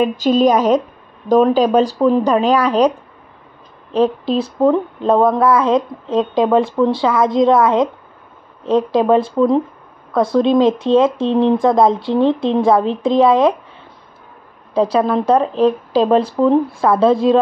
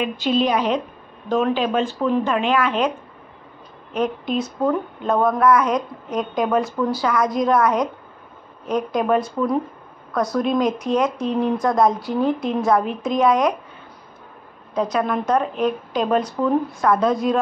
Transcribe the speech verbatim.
red chilli आहेत, दोन tablespoon धणे आहेत, एक टीस्पून लवंगा आहेत, एक टेबलस्पून शहाजिरं आहेत, एक टेबलस्पून कसुरी मेथी आहे, तीन इंच दालचिनी, तीन जावित्री आहे, त्याच्यानंतर एक टेबलस्पून साधं जिरं